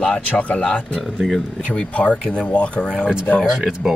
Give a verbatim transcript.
La Chocolate. I think it, can we park and then walk around it's there? Both. It's both.